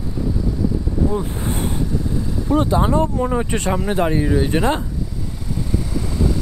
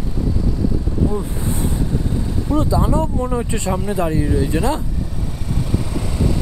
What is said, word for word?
পুরো দানব মনে হচ্ছে সামনে দাঁড়িয়ে রয়েছে না?